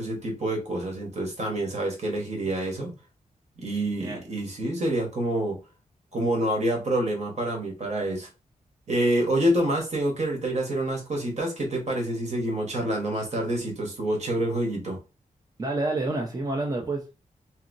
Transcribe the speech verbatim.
ese tipo de cosas, entonces también sabes que elegiría eso y, yeah. y sí, sería como, como no habría problema para mí para eso. Eh, oye Tomás, tengo que ahorita ir a hacer unas cositas, ¿qué te parece si seguimos charlando más tardecito? Estuvo chévere el jueguito. Dale, dale, de una, seguimos hablando después.